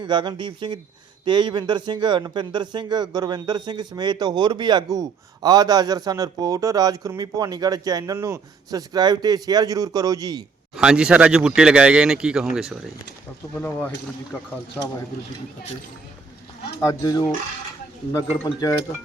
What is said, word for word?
ਗਗਨਦੀਪ ਸਿੰਘ, ਤੇਜਵਿੰਦਰ ਸਿੰਘ, ਨਪਿੰਦਰ ਸਿੰਘ, ਗੁਰਵਿੰਦਰ ਸਿੰਘ ਸਮੇਤ ਹੋਰ ਵੀ ਆਗੂ ਆਦਿ ਹਾਜ਼ਰ ਸਨ। ਰਿਪੋਰਟ ਰਾਜ ਖੁਰਮੀ ਭਵਾਨੀਗੜ੍ਹ। ਚੈਨਲ ਨੂੰ ਸਬਸਕ੍ਰਾइब ਤੇ शेयर जरूर करो जी। हाँ जी सर, अज बूटे लगाए गए ने, की कहोगे इस बारे? सब तो पहला वाहिगुरू जी का खालसा वाहिगुरू जी की फतेह। अज जो नगर पंचायत